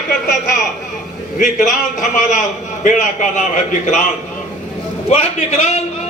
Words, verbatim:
करता था विक्रांत, हमारा बेड़ा का नाम है विक्रांत। वह विक्रांत